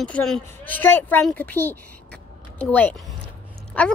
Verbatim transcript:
from straight from Capri. Wait.